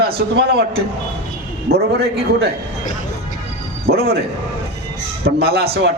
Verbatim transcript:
असं तुम्हाला वाटतं. बरोबर आहे की खोटं आहे? बरोबर आहे. पण मला असं वाटतं